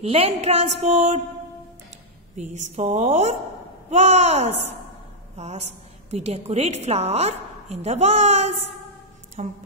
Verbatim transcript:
land transport. V is for vase. Vase. We decorate flower in the vase. हम